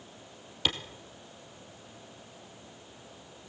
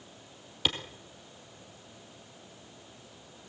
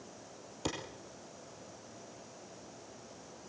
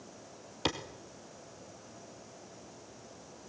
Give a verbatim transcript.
(no speech)